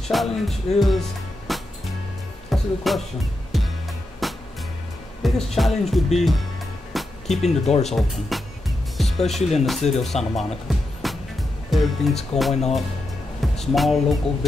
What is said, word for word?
Challenge is, that's a good question. Biggest challenge would be keeping the doors open, especially in the city of Santa Monica. Everything's going up. Small local